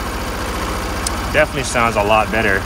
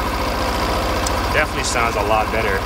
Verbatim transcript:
Definitely sounds a lot better.